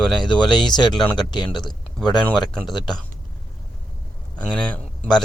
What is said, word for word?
അതുപോലെ ഇതുപോലെ ഈ സൈഡിലാണ് കട്ട് ചെയ്യേണ്ടത്, ഇവിടെയാണ് വരക്കേണ്ടത് കേട്ടോ. അങ്ങനെ വര